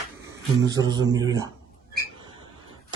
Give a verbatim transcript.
Не зрозумів я.